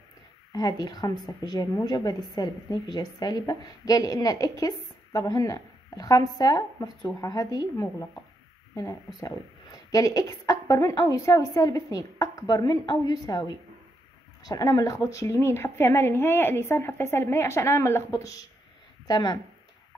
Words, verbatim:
هذه الخمسة في جهة الموجب وهذه السالب اثنين في جهة السالبة. قال لي ان الاكس طبعا هنا الخمسة مفتوحة هذه مغلقة هنا أساوي. قال لي اكس اكبر من او يساوي سالب اثنين، اكبر من او يساوي، عشان انا ما نلخبطش اليمين نحط فيها ما لا نهايه، اليسار نحط فيها سالب ملايين عشان انا ما نلخبطش. تمام.